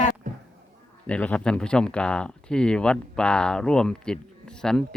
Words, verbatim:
นี่แหละครับท่านผู้ชมกาที่วัดป่าร่วมจิตสันติ